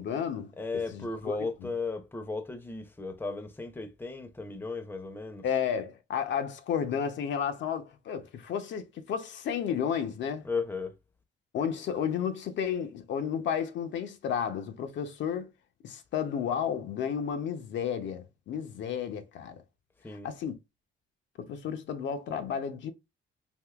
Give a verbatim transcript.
ano? É, por volta, por volta disso. Eu tava vendo cento e oitenta milhões, mais ou menos. É, a, a discordância em relação ao... Que fosse, que fosse cem milhões, né? Uhum. Onde, onde não se tem... Onde num país que não tem estradas, o professor estadual ganha uma miséria. Miséria, cara. Sim. Assim, o professor estadual trabalha de